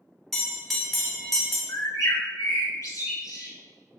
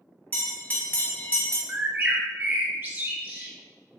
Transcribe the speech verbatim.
(no speech)